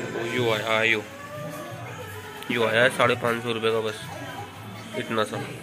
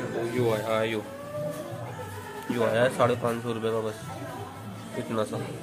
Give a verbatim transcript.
तो यू आया, हाँ यू यू आया है साढ़े पाँच सौ रुपये का, बस इतना सा।